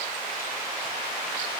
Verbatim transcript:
(no speech)